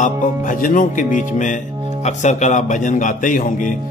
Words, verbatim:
आप भजनों के बीच में अक्सर कर आप भजन गाते ही होंगे।